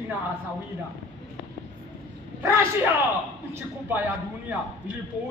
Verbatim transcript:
na asawina Russia nchi kubwa ya dunia ilipo